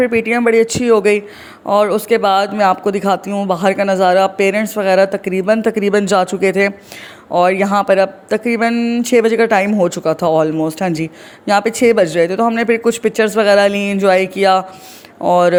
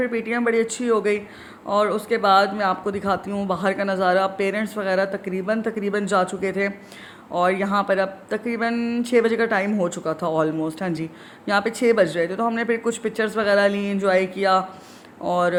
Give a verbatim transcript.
फिर पेटियाँ बड़ी अच्छी हो गई और उसके बाद मैं आपको दिखाती हूँ बाहर का नज़ारा। पेरेंट्स वगैरह तकरीबन तकरीबन जा चुके थे और यहाँ पर अब तकरीबन छः बजे का टाइम हो चुका था ऑलमोस्ट। हाँ जी, यहाँ पे छः बज रहे थे। तो हमने फिर कुछ पिक्चर्स वगैरह ली, इंजॉय किया और